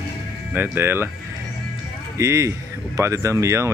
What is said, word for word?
né, dela. E o padre Damião,